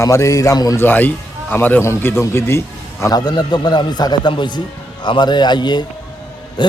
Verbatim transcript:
আমার এই রামগঞ্জ হাই আমার হুমকি ধমকি দিই সাধারণের দোকানে আমি সাকাইতাম বলছি আমার আইয়ে